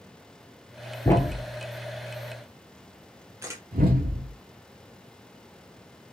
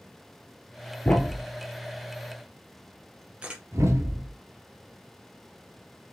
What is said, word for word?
(no speech)